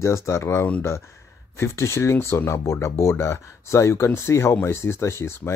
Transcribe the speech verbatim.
just around uh, fifty shillings on a boda boda. So you can see how my sister, she's smiling.